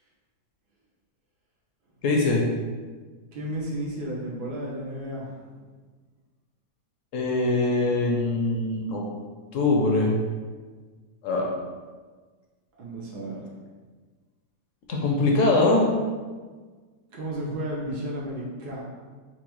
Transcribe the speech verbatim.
¿Qué dice? ¿Qué mes inicia la temporada de la N B A? En octubre. Ah, Andas a ver. está complicada, ¿no? ¿Cómo se juega el billar americano?